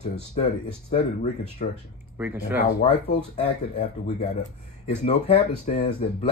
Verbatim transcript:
to study. It studied Reconstruction. Reconstruction. And how white folks acted after we got up. It's no happenstance that black